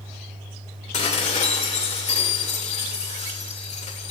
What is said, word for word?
(no speech)